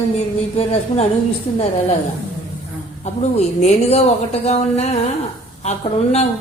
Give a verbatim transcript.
మీరు మీ పేరు రాసుకుని అనుభవిస్తున్నారు అలాగా. అప్పుడు నేనుగా ఒకటిగా ఉన్నా అక్కడ ఉన్న